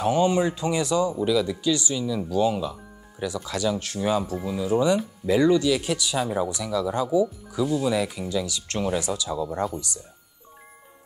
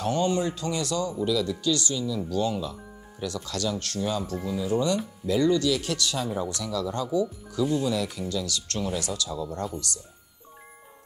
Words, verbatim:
경험을 통해서 우리가 느낄 수 있는 무언가, 그래서 가장 중요한 부분으로는 멜로디의 캐치함이라고 생각을 하고 그 부분에 굉장히 집중을 해서 작업을 하고 있어요.